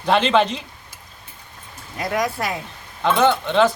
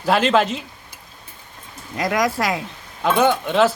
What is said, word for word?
झाली भाजी? रस आहे. अगं रस